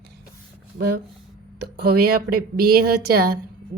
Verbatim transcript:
હવે આપણે બે હજાર